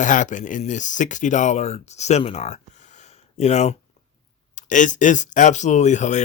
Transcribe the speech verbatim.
happen in this sixty dollar seminar. You know, it's, it's absolutely hilarious.